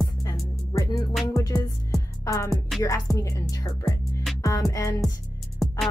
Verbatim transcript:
and written languages, um, you're asking me to interpret. Um, and